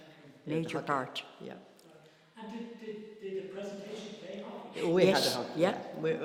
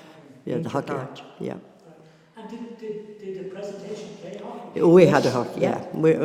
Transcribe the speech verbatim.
Yeah, the hockey. Arch. Yeah. And did, did, did the presentation play hockey? We had a hockey, yeah. yeah. We,